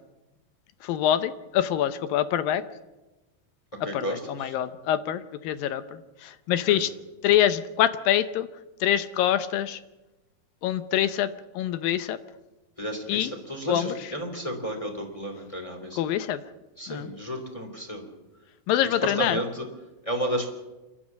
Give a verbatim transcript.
Full body, a full body, desculpa, upper back. Okay, upper back, oh my god, upper, eu queria dizer upper. Mas fiz três, quatro peito, três de costas, um de tríceps, um de bíceps. Fizeste bíceps? Ombros. Eu não percebo qual é que é o teu problema em treinar bíceps. Com o bíceps? Sim, ah. Juro-te que eu não percebo. Mas hoje vou treinar. É uma das